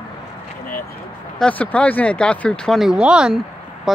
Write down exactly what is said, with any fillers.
in it. That's surprising it got through twenty-one.